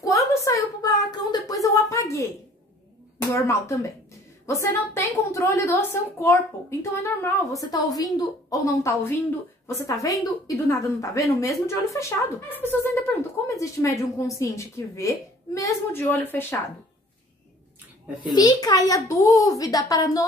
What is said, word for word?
Quando saiu pro barracão, depois eu apaguei. Normal também. Você não tem controle do seu corpo, então é normal. Você tá ouvindo ou não tá ouvindo, você tá vendo e do nada não tá vendo, mesmo de olho fechado. As pessoas ainda perguntam, como existe médium consciente que vê, mesmo de olho fechado? É Fica aí a dúvida para nós.